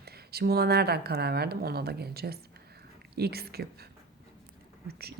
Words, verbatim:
Şimdi buna nereden karar verdim? Ona da geleceğiz. X küp üç